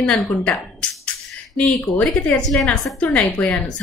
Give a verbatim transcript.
అనుకుంటా నీ కోరిక తీర్చలేని అసక్తుణ్ణి అయిపోయాను.